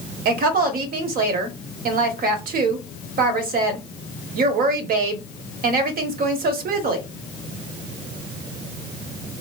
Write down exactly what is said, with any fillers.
A couple of evenings later, in Lifecraft two, Barbara said, "You're worried, babe, and everything's going so smoothly."